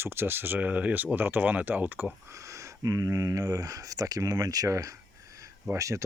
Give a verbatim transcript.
sukces, że jest odratowane to autko w takim momencie właśnie.